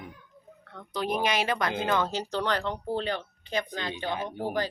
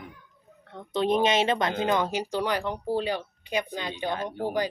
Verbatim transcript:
ตัวใหญ่ๆเด้อบ้านพี่น้องเห็นตัวน้อยของปู่แล้วแคปหน้าจอของปู่ไว้